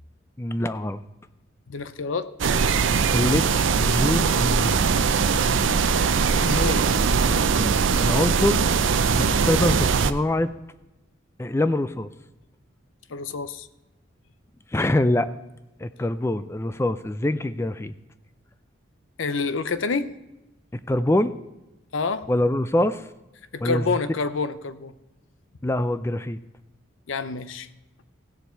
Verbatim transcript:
لا غلط. اديني اختيارات. اللب، النور، العنصر مستخدم في صناعة أقلام الرصاص. الرصاص. لا، الكربون، الرصاص، الزنك، الجرافيت. ال- قول كده تاني. الكربون اه ولا الرصاص ولا الكربون الزنك؟ الكربون الكربون. لا، هو الجرافيت. يا عم ماشي.